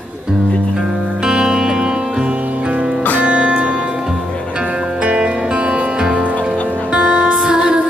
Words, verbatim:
(no speech)